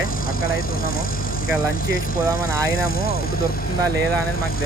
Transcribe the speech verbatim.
అక్కడైతే ఉన్నాము. ఇక్కడ లంచ్ చేసి పోదామని ఆగినాము. ఫుడ్ దొరుకుతుందా లేదా అనేది మాకు